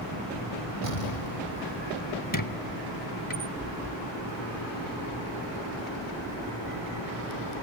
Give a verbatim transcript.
(no speech)